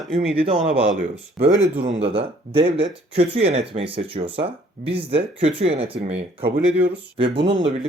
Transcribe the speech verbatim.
ümidi de ona bağlıyoruz. Böyle durumda da devlet kötü yönetmeyi seçiyorsa biz de kötü yönetilmeyi kabul ediyoruz ve bununla birlikte